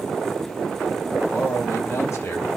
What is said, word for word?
Oh, downstairs.